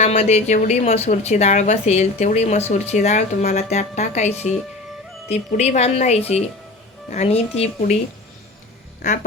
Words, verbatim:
त्यामध्ये जेवढी मसूरची डाळ बसेल तेवढी मसूरची डाळ तुम्हाला त्यात टाकायची, ती पुडी बांधायची आणि ती पुडी आपण